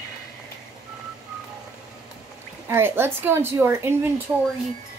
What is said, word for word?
Alright, let's go into our inventory